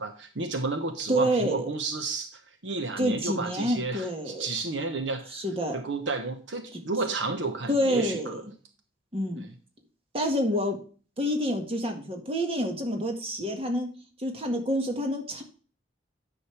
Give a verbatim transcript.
啊，你怎么能够指望苹果公对，司一两年就这几年，把这些几对，十年人家的是的，工代工，这如果长久看，也许可对，能。嗯，对，但是我不一定有，就像你说，不一定有这么多企业，它能就是它的公司，它能长